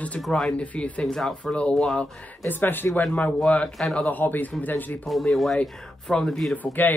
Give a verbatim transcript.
just to grind a few things out for a little while, especially when my work and other hobbies can potentially pull me away from the beautiful game.